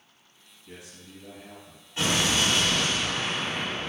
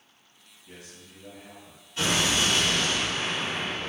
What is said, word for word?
Yes, indeed I have.